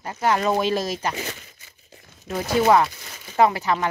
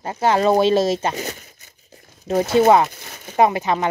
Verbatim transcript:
แล้วก็โรยเลยจ้ะโดยที่ว่าไม่ต้องไปทำอะไร